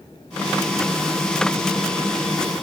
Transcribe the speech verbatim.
(no speech)